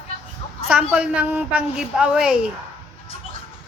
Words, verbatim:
sample ng pang giveaway.